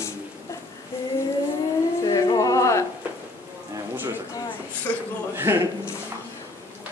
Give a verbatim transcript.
すごい。面白い作品です。すごい。